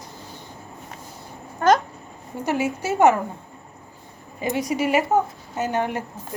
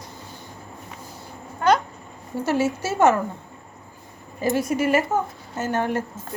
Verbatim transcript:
হ্যাঁ, তুমি তো লিখতেই পারো না। এবিসিডি লেখো, এই নাও লেখো।